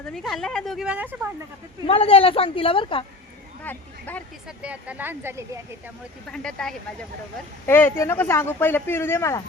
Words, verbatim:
मी खाल्ला ह्या दोघी बघा असं भांडण करतात. मला द्यायला सांग तिला बरं का. भारती भारती सध्या आता लहान झालेली आहे त्यामुळे ती भांडत आहे माझ्या बरोबर. ए ते नको सांगू, पहिलं पिरू दे मला.